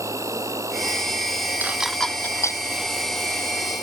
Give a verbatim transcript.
(no speech)